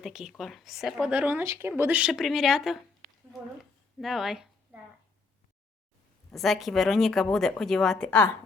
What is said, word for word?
Такий кор. Все подаруночки. Будеш ще приміряти? Буду. Давай. Да. Заки Вероніка буде одягати. А,